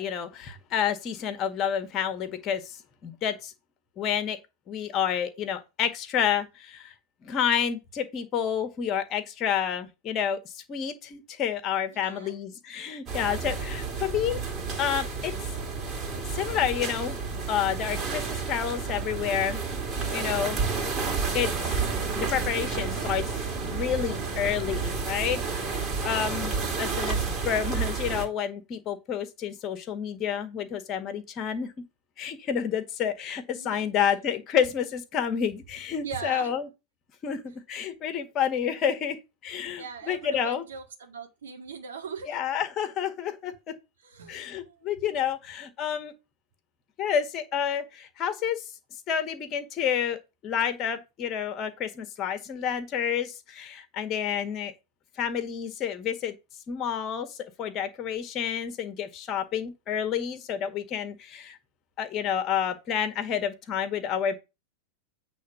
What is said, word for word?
you know, a season of Love and Family, because that's when it- we are, you know, extra kind to people. We are extra, you know, sweet to our families. Yeah. So for me, um, it's similar. You know, uh, there are Christmas carols everywhere. You know, it's the preparation starts really early, right? Um, as soon as Burmans, you know, when people post in social media with Jose Marichan, you know, that's a, a sign that Christmas is coming. Yeah. So, really funny, right? Yeah, But you everyone make know, jokes about him, you know. yeah. But you know, um, yes, uh, houses slowly begin to light up, you know, uh, Christmas lights and lanterns, and then uh, families uh, visit malls for decorations and gift shopping early so that we can, uh, you know, uh, plan ahead of time with our